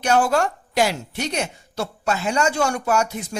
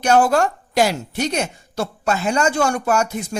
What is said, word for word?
क्या होगा टेन। ठीक है, तो पहला जो अनुपात इसमें